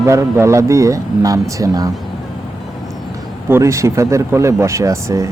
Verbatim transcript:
এবার গলা দিয়ে নামছে না। পরী সিফাতের কোলে বসে আছে।